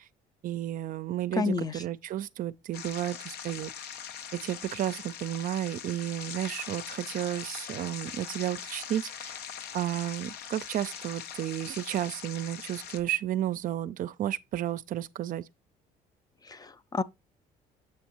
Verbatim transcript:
И мы люди, Конечно. которые чувствуют и бывает устают. Я тебя прекрасно понимаю. И знаешь, вот хотелось, эм, у тебя уточнить, а, как часто вот ты сейчас именно чувствуешь вину за отдых? Можешь, пожалуйста, рассказать? А